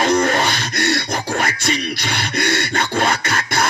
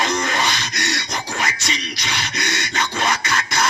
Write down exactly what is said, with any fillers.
kuwaua, wa kuwachinja na kuwakata